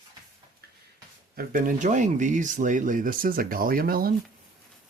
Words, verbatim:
I've been enjoying these lately. This is a Galia melon.